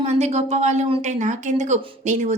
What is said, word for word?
మంది గొప్పవాళ్ళు ఉంటే నాకెందుకు? నేను